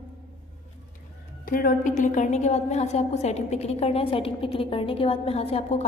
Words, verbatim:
Three dot पे click करने के बाद में यहाँ से आपको सेटिंग पे क्लिक करना है। सेटिंग पे क्लिक करने के बाद में यहाँ से आपको